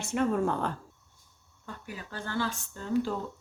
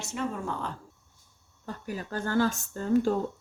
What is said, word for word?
Əsinə vurmağa. Bax belə qazanı astım.